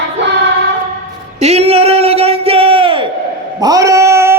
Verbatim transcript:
तीन नारे लगाएंगे भारत